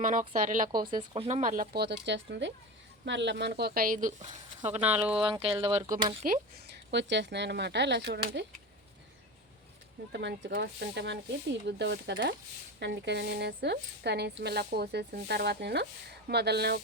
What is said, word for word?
మనం ఒకసారి ఇలా కోసేసుకుంటున్నాం, మరలా పూత వచ్చేస్తుంది. మరలా మనకు ఒక ఐదు ఒక నాలుగు వంకాయల వరకు మనకి వచ్చేస్తున్నాయి అన్నమాట. ఇలా చూడండి, ఇంత మంచిగా వస్తుంటే మనకి తీబుద్ది అవుతుంది కదా, అందుకని నేను కనీసం ఇలా కోసేసిన తర్వాత నేను మొదలనే